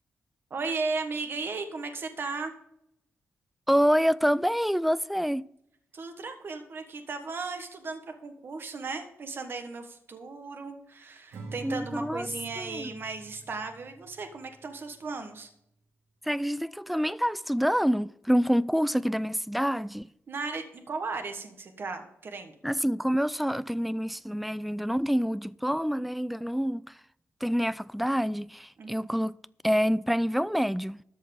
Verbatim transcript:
Oiê, amiga, e aí, como é que você tá? Oi, eu tô bem, e você? Tudo tranquilo por aqui. Tava estudando para concurso, né? Pensando aí no meu futuro, tentando uma coisinha Nossa, aí mais estável. E você, como é que estão os seus planos? você acredita que eu também tava estudando para um concurso aqui da minha cidade? Na área, de qual área assim que você tá querendo? Assim, como eu só eu terminei meu ensino médio, ainda não tenho o diploma, né? Ainda não terminei a faculdade, eu Uhum. coloquei é, para nível médio.